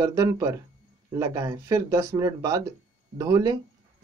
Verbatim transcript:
गर्दन पर लगाएं, फिर दस मिनट बाद धो लें।